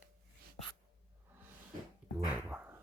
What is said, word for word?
이거 이거